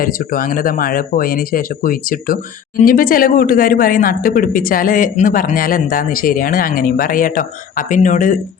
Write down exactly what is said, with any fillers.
വിചാരിച്ചിട്ടു. അങ്ങനത്തെ മഴ പോയതിന് ശേഷം കുഴിച്ചിട്ടു. ഇനിയിപ്പോൾ ചില കൂട്ടുകാർ പറയും നട്ട് പിടിപ്പിച്ചാൽ എന്ന് പറഞ്ഞാൽ എന്താന്ന്, ശരിയാണ്, അങ്ങനെയും പറയാട്ടോ. അപ്പം എന്നോട്